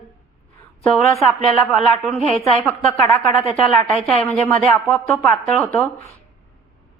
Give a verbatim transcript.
चौरस आपल्याला लाटून घ्यायचा आहे, फक्त कडा कडा त्याच्या लाटायच्या आहे, म्हणजे मध्ये आपोआप तो पातळ होतो.